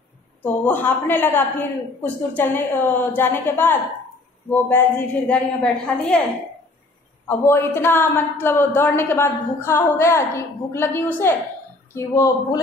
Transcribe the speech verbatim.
तो वो हाँफने लगा। फिर कुछ दूर चलने जाने के बाद वो बैल जी फिर गाड़ी में बैठा लिए। और वो इतना मतलब दौड़ने के बाद भूखा हो गया कि भूख लगी उसे कि वो भूल